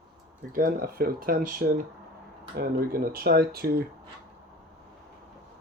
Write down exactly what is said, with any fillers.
Again, I feel tension, and we're going to try to